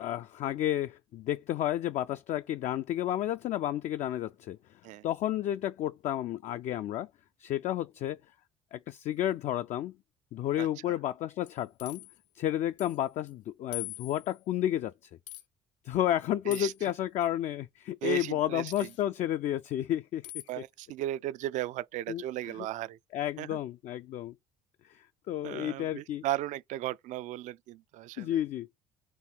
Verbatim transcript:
আ আগে দেখতে হয় যে বাতাসটা কি ডান থেকে বামে যাচ্ছে না বাম থেকে ডানে যাচ্ছে। হ্যাঁ। তখন যেটা করতাম আগে আমরা সেটা হচ্ছে একটা সিগারেট ধরাতাম, ধরে আচ্ছা। উপরে বাতাসটা ছাড়তাম, ছেড়ে দেখতাম বাতাস ধু আ ধোঁয়াটা কোন দিকে যাচ্ছে। তো এখন বেশ প্রযুক্তি আসার কারণে এই বেশ বদ ইন্টারেস্টিং। অভ্যাসটাও ছেড়ে দিয়েছি। মানে সিগারেটের যে ব্যবহারটা এটা চলে গেল আহারে! একদম, একদম। তো আ এইটা বেশ আরকি। দারুণ একটা ঘটনা বললেন কিন্তু জি, আসলে। জি।